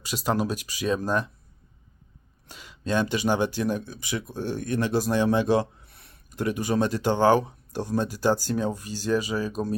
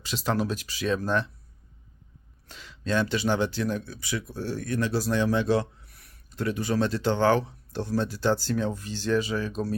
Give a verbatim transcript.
przestaną być przyjemne. Miałem też nawet jedne, przy, jednego znajomego, który dużo medytował, to w medytacji miał wizję, że jego